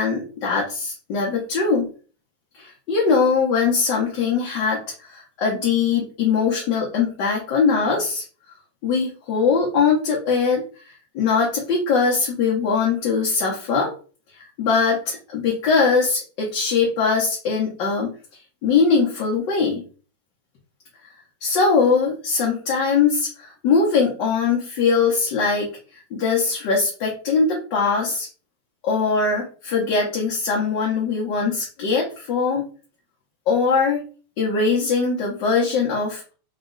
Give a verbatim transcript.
And that's never true. You know, when something had a deep emotional impact on us, we hold on to it not because we want to suffer, but because it shaped us in a meaningful way. So sometimes moving on feels like disrespecting the past or forgetting someone we once cared for or erasing the version of